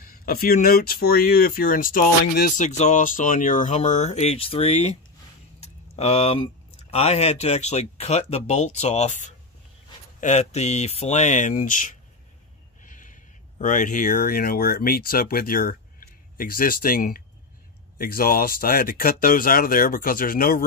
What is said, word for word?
A few notes for you if you're installing this exhaust on your Hummer H three. Um, I had to actually cut the bolts off at the flange right here, you know, where it meets up with your existing exhaust. I had to cut those out of there because there's no room